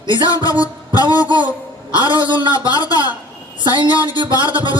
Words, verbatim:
నిజాం ప్రభు ప్రభువుకు ఆ రోజున్న భారత సైన్యానికి భారత ప్రభుత్వం